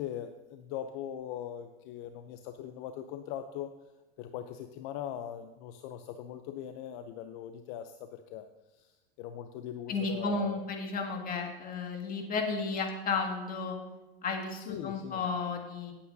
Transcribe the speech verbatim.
E dopo che non mi è stato rinnovato il contratto, per qualche settimana non sono stato molto bene a livello di testa perché ero molto deluso Quindi da comunque diciamo che, uhm, lì per lì a caldo hai vissuto Sì, un sì. po' di